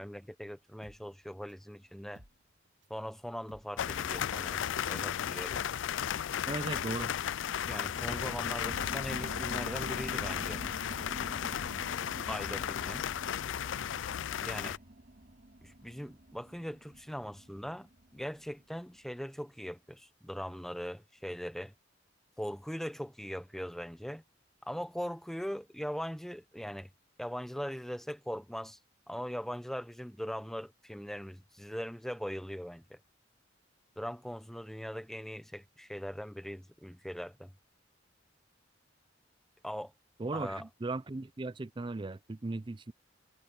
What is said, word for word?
memlekete götürmeye çalışıyor valizin içinde. Sonra son anda fark ediliyor. Evet, evet doğru. Yani son zamanlarda çıkan en iyi filmlerden biriydi bence. Ayda filmi. Yani bizim bakınca Türk sinemasında gerçekten şeyleri çok iyi yapıyoruz. Dramları, şeyleri. Korkuyu da çok iyi yapıyoruz bence. Ama korkuyu yabancı yani yabancılar izlese korkmaz. Ama yabancılar bizim dramlar, filmlerimiz, dizilerimize bayılıyor bence. Dram konusunda dünyadaki en iyi şeylerden biriyiz ülkelerden. O, Doğru bak. Dram konusu gerçekten öyle ya. Türk milleti için